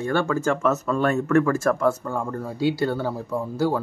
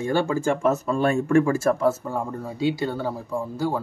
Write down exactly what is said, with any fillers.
எதை படித்தா பாஸ் பண்ணலாம், எப்படி படித்தா பாஸ் பண்ணலாம் அப்படின்னு டீட்டெயில் வந்து நம்ம இப்போ வந்து ஒன்